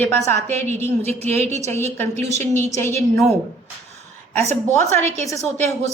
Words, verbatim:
मेरे पास आते हैं रीडिंग, मुझे क्लियरिटी चाहिए, कंक्लूजन नहीं चाहिए, नो। ऐसे बहुत सारे केसेस होते हैं, हो